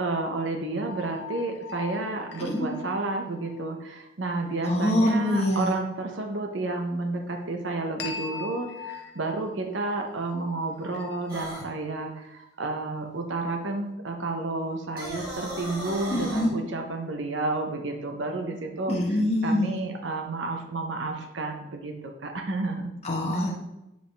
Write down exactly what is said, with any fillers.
Eee, oleh dia berarti saya berbuat salah begitu. Nah, Oh, biasanya iya. orang tersebut yang mendekati saya lebih dulu, baru kita, eee, ngobrol dan saya, eee, utarakan, eee, kalau saya tersinggung dengan Mhm. ucapan beliau begitu, baru di situ Mhm. kami, eee, maaf memaafkan begitu, Kak. Oh.